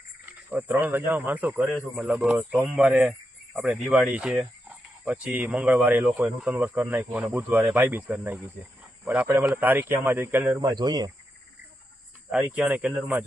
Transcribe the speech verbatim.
ત્રણ રજા માણસો કરે છે, મતલબ સોમવારે આપણે દિવાળી છે, પછી મંગળવારે લોકોએ નૂતન વર્ષ કરી નાખ્યું અને બુધવારે ભાઈબીજ કરી નાખી છે. પણ આપણે મતલબ તારીખિયામાં જે કેલેન્ડરમાં જોઈએ, તારીખિયા અને કેલેન્ડરમાં